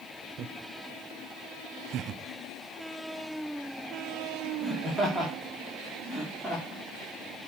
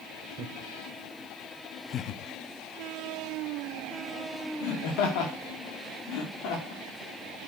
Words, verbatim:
(no speech)